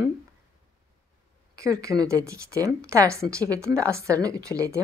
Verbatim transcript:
Kürkünü de diktim. Tersini çevirdim ve astarını ütüledim.